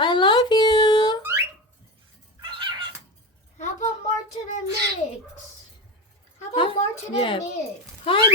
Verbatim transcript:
I love you. How about Martin and Mix? How about huh? Martin yeah. and Mix? Hi.